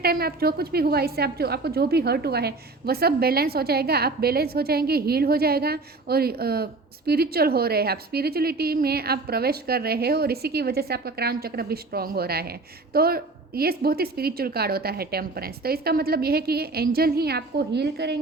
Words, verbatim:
Time में आप जो कुछ भी हुआ इससे आप जो आपको जो भी हर्ट हुआ है वो सब बैलेंस हो जाएगा, आप बैलेंस हो जाएंगे, हील हो जाएगा और स्पिरिचुअल हो रहे हैं, आप स्पिरिचुअलिटी में आप प्रवेश कर रहे हैं और इसी की वजह से आपका क्राउन चक्र भी स्ट्रॉन्ग हो रहा है। तो ये बहुत ही स्पिरिचुअल कार्ड होता है टेम्परेंस। तो इसका मतलब यह है कि ये एंजल ही आपको हील करेंगे।